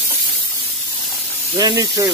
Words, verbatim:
Then it's